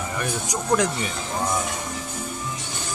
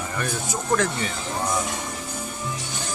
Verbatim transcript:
아, 여기 초콜릿이에요. 와.